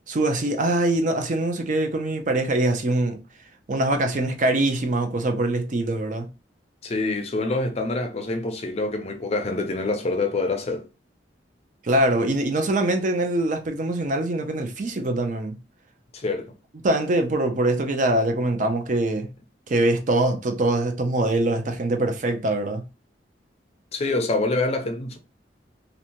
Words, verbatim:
sube así, ay, no, haciendo no sé qué con mi pareja y es así un, unas vacaciones carísimas o cosas por el estilo, ¿verdad? Sí, suben los estándares a cosas imposibles o que muy poca gente tiene la suerte de poder hacer. Claro, y, y no solamente en el aspecto emocional, sino que en el físico también. Cierto. Justamente por, por esto que ya, ya comentamos que, que ves todo- to- todos estos modelos, esta gente perfecta, ¿verdad? Sí, o sea, vos le ves a la gente,